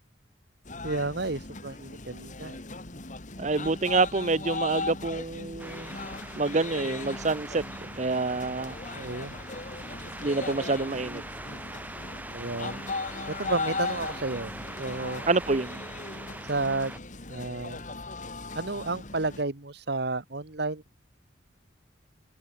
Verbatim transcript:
Kaya nga eh, sobrang init kanina. Ay, buti nga po medyo maaga pong mag-ano eh, mag-sunset. Kaya hindi na po masyadong mainit. Ayan. Ito ba, may tanong ako sa'yo. So, ano po yun? Sa, uh, ano ang palagay mo sa online